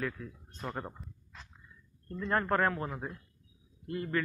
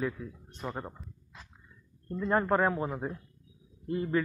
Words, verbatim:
ലേക്ക് സ്വാഗതം. ഇന്ന് ഞാൻ പറയാൻ പോകുന്നത് ഈ